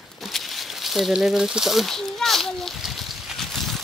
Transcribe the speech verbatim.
Saya beli-beli sih